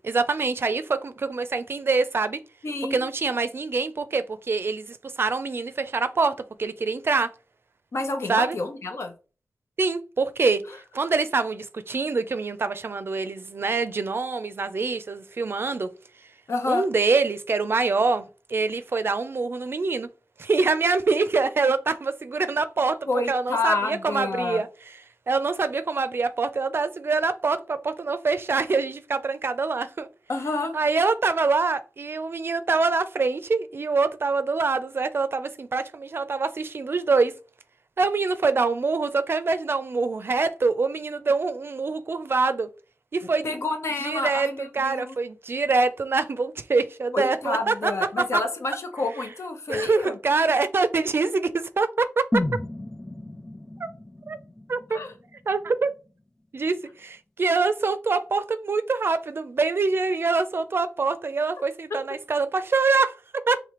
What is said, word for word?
Exatamente. Aí foi que eu comecei a entender, sabe? Porque Sim. não tinha mais ninguém. Por quê? Porque eles expulsaram o menino e fecharam a porta, porque ele queria entrar, Mas alguém sabe? bateu nela? Sim, porque quando eles estavam discutindo, que o menino tava chamando eles, né, de nomes nazistas, filmando, um Aham. deles, que era o maior, ele foi dar um murro no menino. E a minha amiga, ela tava segurando a porta, porque ela não sabia como Coitada. abria. Ela não sabia como abrir a porta, ela tava segurando a porta pra porta não fechar e a gente ficar trancada lá. Aham. Aí ela tava lá e o menino tava na frente e o outro tava do lado, certo? Ela tava assim, praticamente ela tava assistindo os dois. Aí o menino foi dar um murro, só que ao invés de dar um murro reto, o menino deu um, um murro curvado. E foi Pegou nela. Ai, direto, meu cara, Deus. foi direto na bochecha dela. Coitada. Mas ela se machucou muito feio. Cara, ela me disse que só. Disse que ela soltou a porta muito rápido, bem ligeirinho. Ela soltou a porta e ela foi sentar na escada pra chorar.